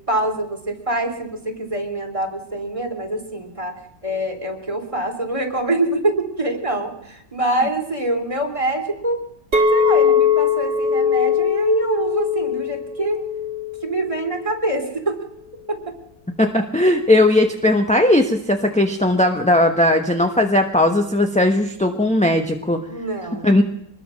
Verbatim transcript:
pausa você faz, se você quiser emendar, você emenda, mas assim, tá? É, é o que eu faço, eu não recomendo pra ninguém, não. Mas assim, o meu médico, sei lá, ele me passou esse remédio e aí eu uso assim, do jeito que, que me vem na cabeça. Eu ia te perguntar isso, se essa questão da, da, da- de não fazer a pausa, se você ajustou com o médico. Não.